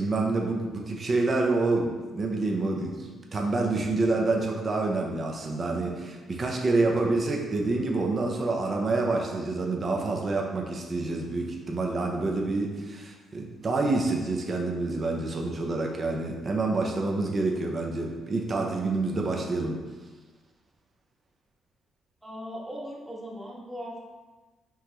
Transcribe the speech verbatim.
Bilmem de bu, bu tip şeyler o ne bileyim o tembel düşüncelerden çok daha önemli aslında. Hani birkaç kere yapabilsek dediğin gibi ondan sonra aramaya başlayacağız. Hani daha fazla yapmak isteyeceğiz büyük ihtimalle. Hani böyle bir daha iyi hissedeceğiz kendimizi bence sonuç olarak yani. Hemen başlamamız gerekiyor bence. İlk tatil günümüzde başlayalım.